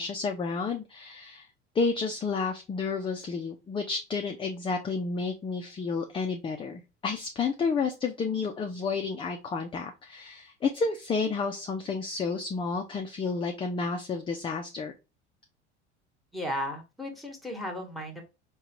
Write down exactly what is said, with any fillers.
just around, they just laughed nervously, which didn't exactly make me feel any better. I spent the rest of the meal avoiding eye contact. It's insane how something so small can feel like a massive disaster. Yeah, food seems to have a mind of